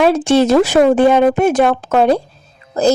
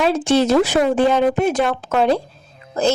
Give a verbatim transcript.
আর জিজু সৌদি আরবে জব করে।